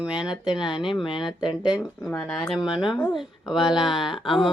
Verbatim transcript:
మేనత్త నాని మేనత్త అంటే మా నానమ్మను వాళ్ళ అమ్మ